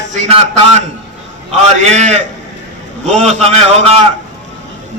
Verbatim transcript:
सीना तान, और ये वो समय होगा